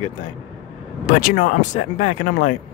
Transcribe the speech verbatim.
good thing. But you know, I'm sitting back and I'm like,